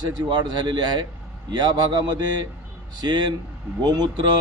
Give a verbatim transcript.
ची वाढ झालेली आहे। या भागामध्ये शेण, गोमूत्र